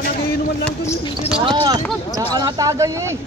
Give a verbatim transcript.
Nagiinuman lang doon. Ah, nakalataga eh.